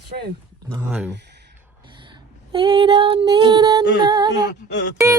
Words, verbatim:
through. No. We don't need another.